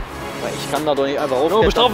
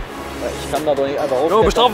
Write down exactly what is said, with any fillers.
Ich kann da doch nicht einfach aufklettern.